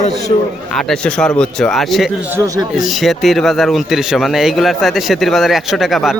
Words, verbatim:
আঠাশশো সর্বোচ্চ। আর সেতির বাজার উনত্রিশশো, মানে এইগুলার চাইতে সেতির বাজারে একশো টাকা বাড়তি।